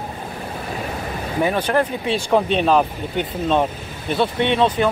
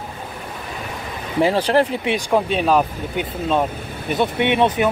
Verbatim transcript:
Mais nous sommes les pays scandinaves, les pays du Nord. Les autres pays, nous